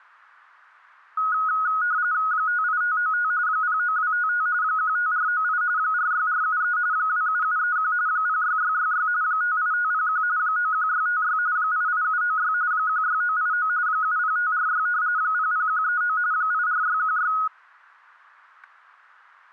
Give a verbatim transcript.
(no speech)